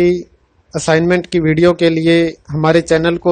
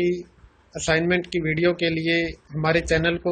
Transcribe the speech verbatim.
assignment की video के लिए हमारे चैनल को